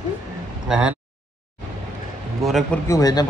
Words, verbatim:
बहन गोरखपुर क्यों भेजना